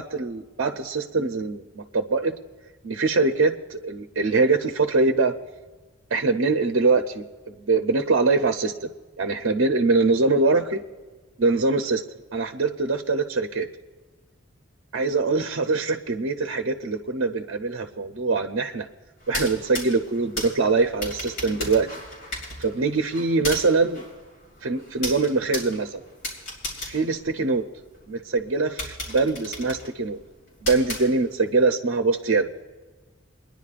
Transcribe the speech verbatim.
بعد السيستمز ما اتطبقت ان في شركات اللي هي جت الفتره ايه بقى، احنا بننقل دلوقتي بنطلع لايف على السيستم، يعني احنا بننقل من النظام الورقي لنظام السيستم. انا حضرت ده في ثلاث شركات. عايز اقول لحضرتك كميه الحاجات اللي كنا بنقابلها في موضوع ان احنا واحنا بنسجل الكروت بنطلع لايف على السيستم دلوقتي. فبنيجي فيه مثلا في, في نظام المخازن مثلا في الستيكي نوت متسجله في بند اسمها ستيكي نوت، بند تاني متسجله اسمها بوست يد.